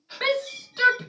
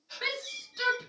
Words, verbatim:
Mister